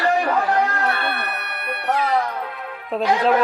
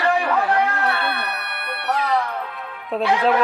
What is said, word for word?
তোদের